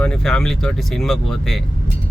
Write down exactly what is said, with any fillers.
అని ఫ్యామిలీ తోటి సినిమాకి పోతే